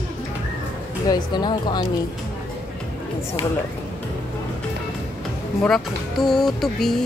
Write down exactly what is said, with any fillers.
Guys, ganahan ko ani. Let's have a look. Mura ko to to be